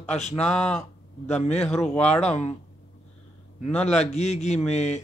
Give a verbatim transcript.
اشنا د مهر غواړم نه لګیږي مې